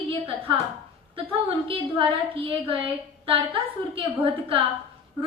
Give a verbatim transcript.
ये कथा तथा उनके द्वारा किए गए तारकासुर के वध का